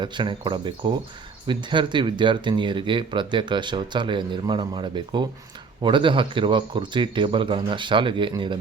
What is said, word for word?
ರಕ್ಷಣೆ ಕೊಡಬೇಕು. ವಿದ್ಯಾರ್ಥಿ ವಿದ್ಯಾರ್ಥಿನಿಯರಿಗೆ ಪ್ರತ್ಯೇಕ ಶೌಚಾಲಯ ನಿರ್ಮಾಣ ಮಾಡಬೇಕು. ಒಡೆದು ಹಾಕಿರುವ ಕುರ್ಚಿ ಟೇಬಲ್ಗಳನ್ನು ಶಾಲೆಗೆ ನೀಡಬೇಕು.